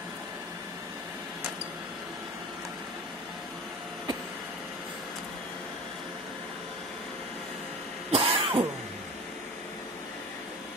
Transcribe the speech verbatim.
(no speech)